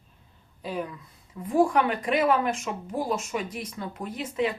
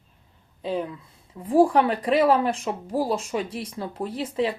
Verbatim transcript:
е, вухами, крилами, щоб було що дійсно поїсти, як